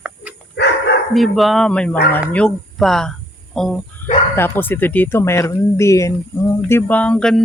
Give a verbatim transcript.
'Di ba, may mga niyog pa. Oh, tapos ito dito mayroon din. Oh, 'di ba ang ganda.